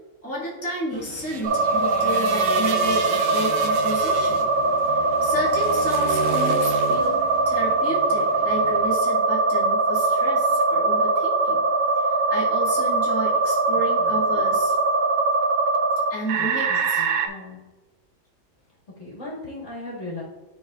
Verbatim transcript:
All the tiny synth details that elevate a composition. Certain songs almost feel therapeutic, like a reset button for stress or overthinking. I also enjoy exploring covers and remixes. Okay, one thing I have realized